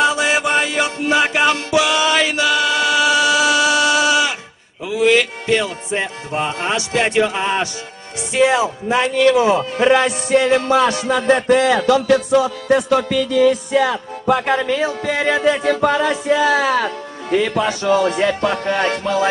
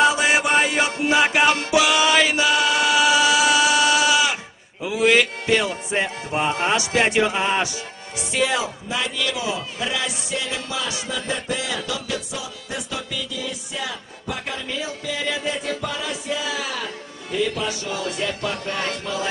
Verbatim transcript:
На комбайнах выпил С два H пять О H, сел на Ниву, Рассельмаш на ДТ, Дон пятьсот, Т сто пятьдесят, покормил перед этим поросят и пошел зять пахать.